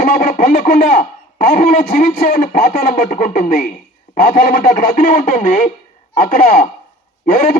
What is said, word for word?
క్షమాపణ పొందకుండా పాపంలో జీవించేవాడిని పాతాళం పట్టుకుంటుంది. పాతాళం అంటే అక్కడ అగ్ని ఉంటుంది. అక్కడ ఎవరైతే